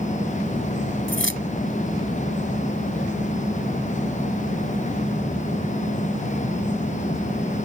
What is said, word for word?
(no speech)